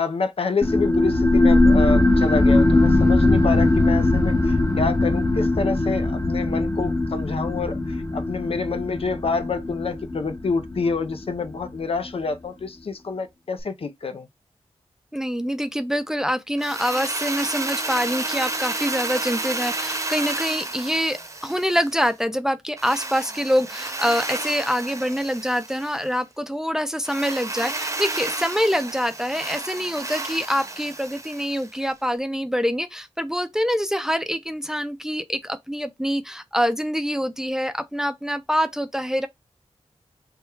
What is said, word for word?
अब मैं पहले से भी बुरी स्थिति में अब अ, चला गया हूँ, तो मैं समझ नहीं पा रहा कि मैं ऐसे में क्या करूँ? किस तरह से अपने मन को समझाऊँ और अपने मेरे मन में जो है बार-बार तुलना की प्रवृत्ति उठती है और जिससे मैं बहुत निराश हो जाता हूँ, तो इस चीज़ को मैं कैसे ठीक करूँ? नहीं, नहीं देखिए बिल्कुल आपकी ना आवाज़ से मैं समझ पा रही हूँ कि आप काफ़ी ज़्यादा चिंतित हैं। कहीं न कहीं ये होने लग जाता है जब आपके आस-पास के लोग अ, ऐसे आगे बढ़ने लग जाते हैं ना और आपको थोड़ा-सा समय लग जाए। देखिए समय लग जाता है, ऐसे नहीं होता कि आपकी प्रगति नहीं होगी, आप आगे नहीं बढ़ेंगे। पर बोलते हैं ना जैसे हर एक इंसान की एक अपनी-अपनी अ, ज़िंदगी होती है, अपना-अपना पाथ होता है।